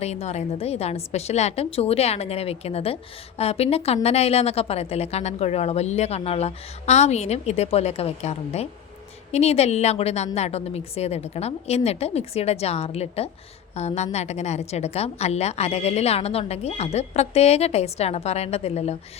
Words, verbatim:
എന്ന് പറയുന്നത് ഇതാണ്. സ്പെഷ്യലായിട്ടും ചൂരയാണ് ഇങ്ങനെ വെക്കുന്നത്. പിന്നെ കണ്ണനയില എന്നൊക്കെ പറയത്തില്ലേ, കണ്ണൻ കൊഴുവള, വലിയ കണ്ണുള്ള ആ മീനും ഇതേപോലെയൊക്കെ വെക്കാറുണ്ട്. ഇനി ഇതെല്ലാം കൂടി നന്നായിട്ടൊന്ന് മിക്സ് ചെയ്തെടുക്കണം. എന്നിട്ട് മിക്സിയുടെ ജാറിലിട്ട് നന്നായിട്ട് ഇങ്ങനെ അരച്ചെടുക്കാം. അല്ല അരകല്ലിലാണെന്നുണ്ടെങ്കിൽ അത് പ്രത്യേക ടേസ്റ്റാണ്, പറയേണ്ടതില്ലല്ലോ.